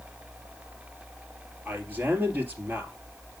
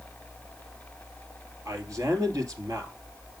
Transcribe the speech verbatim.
I examined its mouth.